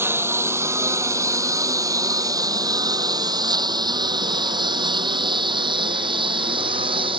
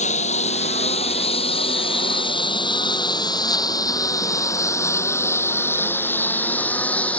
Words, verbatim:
(no speech)